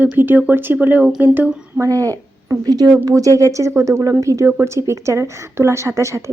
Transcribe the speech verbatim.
Video করছি বলে ও কিন্তু মানে ভিডিও বুঝে গেছে যে কতগুলো আমি ভিডিও করছি পিকচারে তোলার সাথে সাথে।